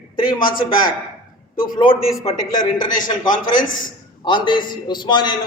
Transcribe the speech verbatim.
three months back to float this particular international conference on this Usmania